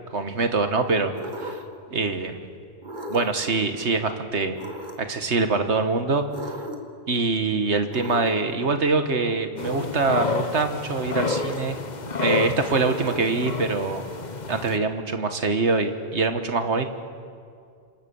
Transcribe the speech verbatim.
con mis métodos, ¿no? Pero eh, bueno, sí, sí es bastante accesible para todo el mundo. Y el tema de... Igual te digo que me gusta, me gusta mucho ir al cine. Eh, esta fue la última que vi, pero antes veía mucho más seguido y, y era mucho más bonito.